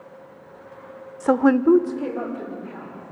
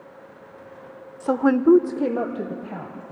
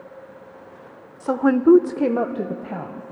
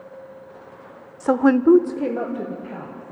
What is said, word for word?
So when Boots came up to the palace,